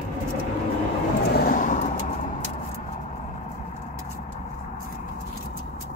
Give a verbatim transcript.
(no speech)